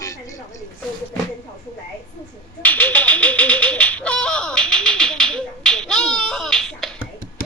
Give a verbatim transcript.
看这两个领袖就纷纷跳出来促请政府。